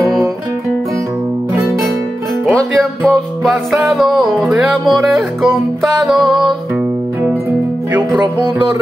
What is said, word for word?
o tiempos pasados de amores contados y un profundo